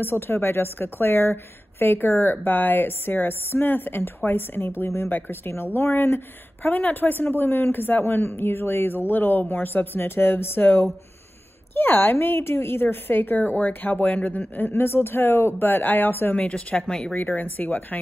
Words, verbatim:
Mistletoe by Jessica Clare, Faker by Sarah Smith, and Twice in a Blue Moon by Christina Lauren. Probably not Twice in a Blue Moon because that one usually is a little more substantive. So yeah, I may do either Faker or A Cowboy Under the Mistletoe, but I also may just check my e-reader and see what kind